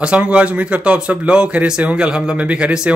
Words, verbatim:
अस्सलाम वालेकुम गाइस, उम्मीद करता हूँ आप सब लोग खैरियत से होंगे। अल्हम्दुलिल्लाह मैं भी खैरियत से हूँ।